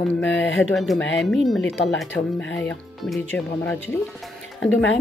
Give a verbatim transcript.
هادو عندهم عامين ملي طلعتهم معايا، ملي جابهم راجلي عندهم عامين.